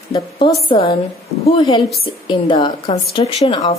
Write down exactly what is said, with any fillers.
The person who helps in the construction of